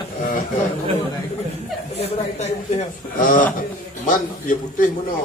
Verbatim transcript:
Uh, uh, Man, ya putih mana?